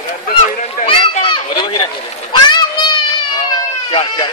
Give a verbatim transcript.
क्या क्या